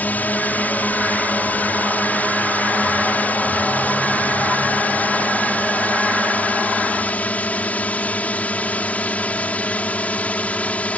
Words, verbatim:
(no speech)